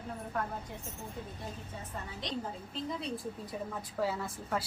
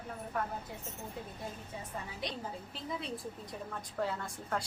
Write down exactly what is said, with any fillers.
Forward చేస్తే పూర్తి details ఇచ్చేస్తానండి. Finger ring finger ring చూపించడం మర్చిపోయాను అసలు ఫస్ట్